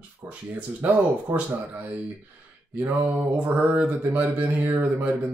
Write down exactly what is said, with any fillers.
Of course, she answers, no, of course not. I, you know, overheard that they might have been here, they might have been